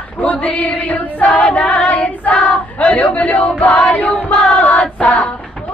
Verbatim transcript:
Куди вьются на яйца, люблю баню молодца.